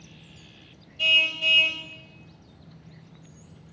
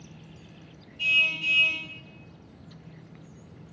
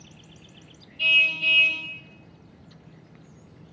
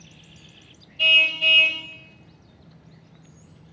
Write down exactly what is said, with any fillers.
(no speech)